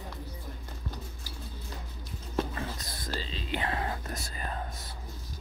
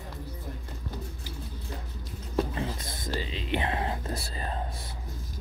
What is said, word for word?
Let's see what this is.